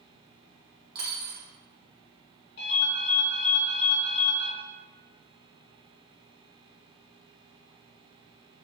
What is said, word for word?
(no speech)